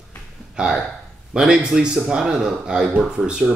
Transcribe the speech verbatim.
Hi, my name's Lee Zapata and I work for Certified